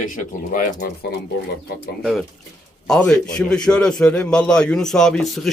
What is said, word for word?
Eşet olur. Ayakları falan borlar katlamış. Evet. Abi şimdi şöyle söyleyeyim. Vallahi Yunus abi sıkış